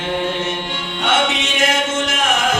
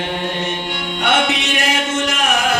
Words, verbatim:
अबीर गुलाल